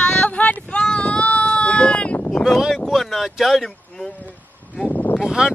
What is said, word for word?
I have had fun. Umewahi kuwa na chali muhanda